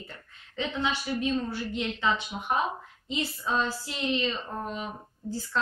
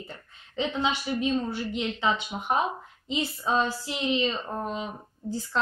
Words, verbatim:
Это наш любимый уже гель Тадж Махал из э, серии э, Discovery.